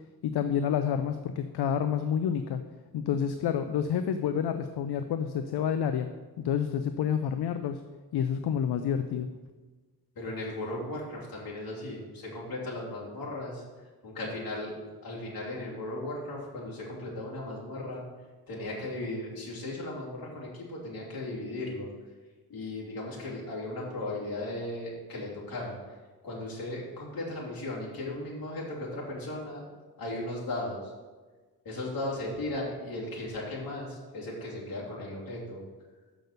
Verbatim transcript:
y también a las armas, porque cada arma es muy única. Entonces, claro, los jefes vuelven a respawnear cuando usted se va del área, entonces usted se pone a farmearlos y eso es como lo más divertido. Pero en el World of Warcraft también es así, usted completa las mazmorras, aunque al final, al final en el World of Warcraft cuando usted completaba una mazmorra tenía que dividir, si usted hizo la mazmorra con equipo tenía que dividirlo y digamos que había una probabilidad de que le tocara. Cuando usted completa la misión y quiere un mismo objeto que otra persona, hay unos dados. Esos dados se tiran y el que saque más es el que se queda con el objeto.